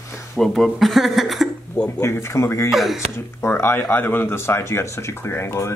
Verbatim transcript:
Whoop whoop. Whoop whoop. If you come over here, you got such a, or I, either one of those sides, you got such a clear angle of it.